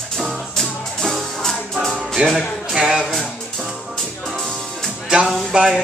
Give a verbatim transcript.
in a cabin down by a